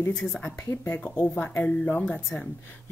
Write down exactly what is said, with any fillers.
liabilities are paid back over a longer term.